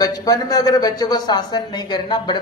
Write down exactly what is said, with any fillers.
बचपन में अगर बच्चे को शासन नहीं करे ना, बड़े